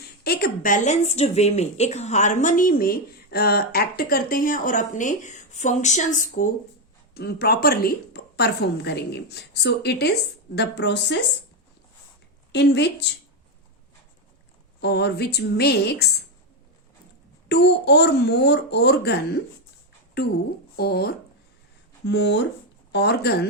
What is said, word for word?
एक balanced way में, एक हार्मनी में एक्ट करते हैं और अपने फंक्शंस को प्रॉपरली परफॉर्म करेंगे. So it is the process in विच और which makes two or more organ, two or more organs